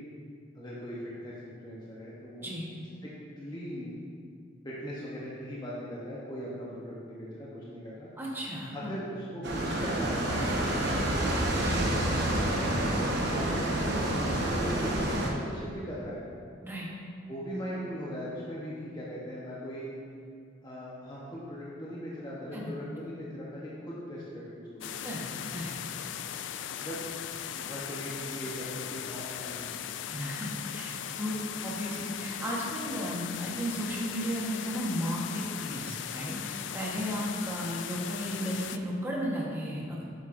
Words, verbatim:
अगर कोई fitness influencer है तो वो जी, स्ट्रिक्टली फ़िटनेस वगैरह की ही बातें कर रहा है, कोई अपना प्रोडक्ट नहीं बेच रहा, कुछ नहीं कर रहा। अच्छा, हाँ, अगर उसको कुछ करना है उससे भी कर रहा है, राइट, वो भी माइंडफुल हो रहा है उसमें भी कि क्या कहते हैं मैं कोई अ, हार्मफुल प्रोडक्ट तो नहीं बेच रहा, गलत करेक्ट, प्रोडक्ट तो नहीं बेच रहा, पहले खुद टेस्ट करके उसको बेचूँ। Correct, correct. But once again वही एक बार फिर से वहाँ आता है ऑब्वियसली आजकल आई थिंक सोशल मीडिया में है ना मार्केट प्लेस, राइट? पहले आप अ, लोगों के गली के नुक्कड़ में जाके